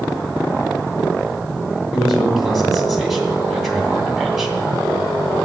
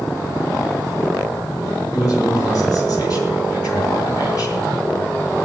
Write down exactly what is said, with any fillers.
It was a really pleasant sensation when my trail got matched.